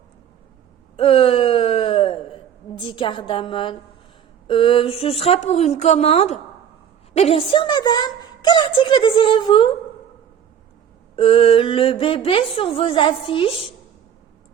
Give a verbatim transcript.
Euh... dit Cardamone. Euh, ce serait pour une commande. Mais bien sûr, madame. Quel article désirez-vous? Euh, le bébé sur vos affiches.